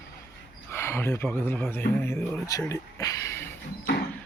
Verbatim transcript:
அப்படியே பக்கத்தில் பார்த்தீங்கன்னா இது ஒரு செடி.